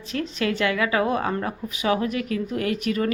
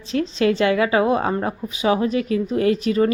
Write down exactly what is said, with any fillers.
সেই জায়গাটাও আমরা খুব সহজে কিন্তু এই চিরুনি